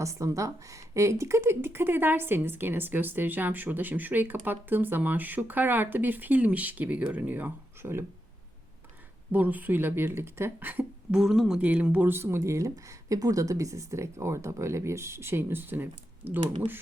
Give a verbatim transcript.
aslında. E, dikkat, dikkat ederseniz gene göstereceğim şurada. Şimdi şurayı kapattığım zaman şu karartı bir filmiş gibi görünüyor. Şöyle borusuyla birlikte. Burnu mu diyelim, borusu mu diyelim. Ve burada da biziz direkt. Orada böyle bir şeyin üstüne durmuş.